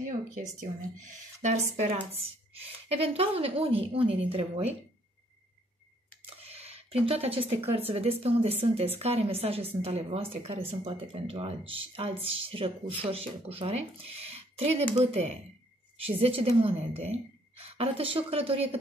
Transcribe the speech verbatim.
E o chestiune. Dar sperați. Eventual, unii, unii dintre voi, prin toate aceste cărți, vedeți pe unde sunteți, care mesaje sunt ale voastre, care sunt poate pentru alți, alți răcușori și răcușoare. Trei de bâte și zece de monede arată și o călătorie